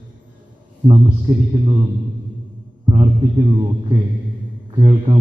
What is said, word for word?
നമസ്കരിക്കുന്നതും പ്രാർത്ഥിക്കുന്നതും ഒക്കെ കേൾക്കാം.